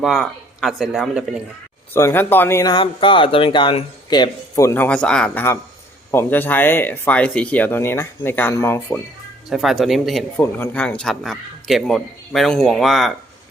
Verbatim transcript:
ว่าอัดเสร็จแล้วมันจะเป็นยังไงส่วนขั้นตอนนี้นะครับก็จะเป็นการเก็บฝุ่นทำความสะอาดนะครับผมจะใช้ไฟสีเขียวตัวนี้นะในการมองฝุ่นใช้ไฟตัวนี้มันจะเห็นฝุ่นค่อนข้างชัดนะครับเก็บหมดไม่ต้องห่วงว่า